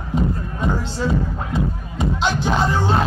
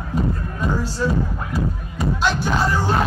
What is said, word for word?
Person. I got it right.